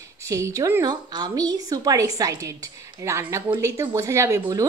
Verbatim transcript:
সেই জন্য আমি সুপার এক্সাইটেড। রান্না করলেই তো বোঝা যাবে বলুন।